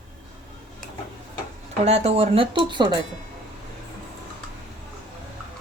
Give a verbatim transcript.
थोडं आता वरनं तूप सोडायचं.